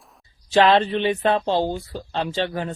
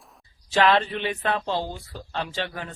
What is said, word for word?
चार जुलैचा पाऊस आमच्या घन